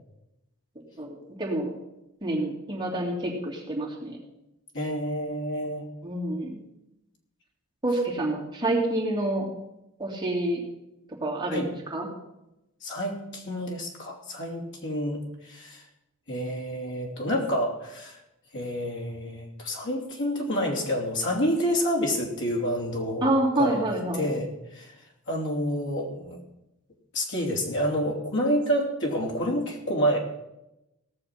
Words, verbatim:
そう。でも、常に、未だにチェックしてますね。ええ、うん。コウスケさんは最近の推しとかはあるんはい。ですか？最近ですか？最近。えーと、なんか、えーと、最近でもないんですけど、あの、サニーデイサービスっていうバンあドあ、はいがいはいはい。て、あの、好きですね。あの、この間っていうかもうこれも結構前